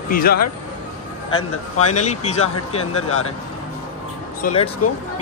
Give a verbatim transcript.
Pizza हट and finally pizza हट के अंदर जा रहे हैं। So let's go.